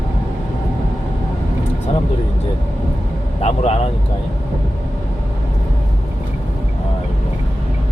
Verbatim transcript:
사람들이 이제 나무를 안 하니까